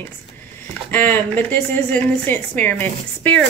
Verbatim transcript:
Um, but this is in the scent spearmint. Spearmint.